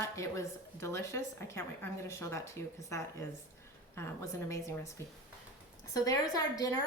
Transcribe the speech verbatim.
It was delicious. I can't wait. I'm going to show that to you because that is uh, was an amazing recipe. So there's our dinner.